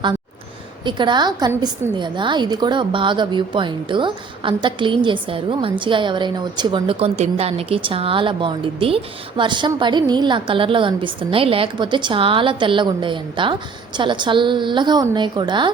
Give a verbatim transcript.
ఇక్కడ కనిపిస్తుంది కదా, ఇది కూడా బాగా వ్యూ పాయింట్. అంతా క్లీన్ చేశారు మంచిగా. ఎవరైనా వచ్చి వండుకొని తినడానికి చాలా బాగుండిద్ది. వర్షం పడి నీళ్ళు ఆ కలర్లో కనిపిస్తున్నాయి, లేకపోతే చాలా తెల్లగా ఉండేయంట. చాలా చల్లగా ఉన్నాయి కూడా.